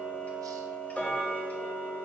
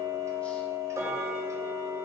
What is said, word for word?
(no speech)